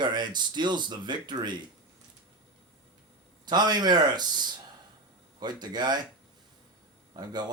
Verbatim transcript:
Ed steals the victory. Tommy Maris, quite the guy. I've got one.